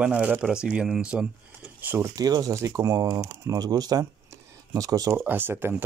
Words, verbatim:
Buena, verdad, pero así vienen, son surtidos, así como nos gustan. Nos costó a setenta.